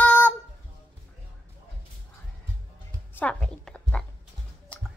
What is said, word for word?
Sorry about that.